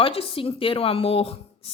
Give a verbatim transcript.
pode sim ter um amor